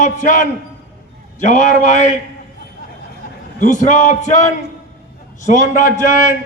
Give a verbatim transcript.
option Jawahar भाई, दूसरा option Sonraj Jain,